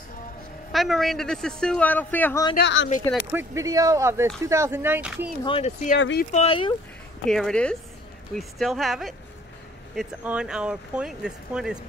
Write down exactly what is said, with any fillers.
Hi Miranda, this is Sue, Auto Fair Honda. I'm making a quick video of this two thousand nineteen Honda C R V for you. Here it is. We still have it. It's on our point. This point is